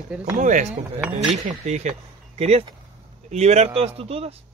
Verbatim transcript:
¿Cómo ves, compadre? Te dije, te dije. ¿Querías liberar wow. todas tus dudas?